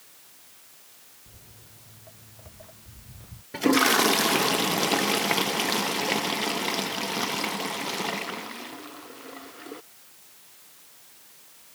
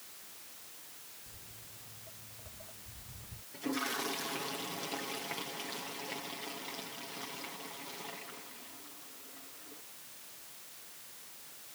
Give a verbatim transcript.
(no speech)